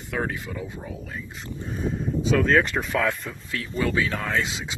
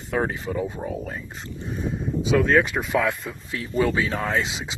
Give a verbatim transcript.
thirty foot overall length. So the extra five feet will be nice,